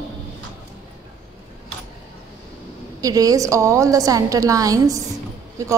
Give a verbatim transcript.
Erase all the center lines